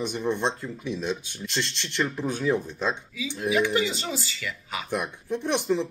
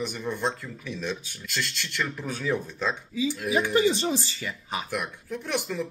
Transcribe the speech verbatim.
nazywa vacuum cleaner, czyli czyściciel próżniowy, tak? I jak to jest, że on się? Ha. Tak, po prostu no